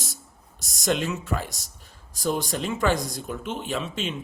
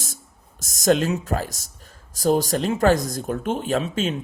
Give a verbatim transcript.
selling price. So selling price is equal to M P into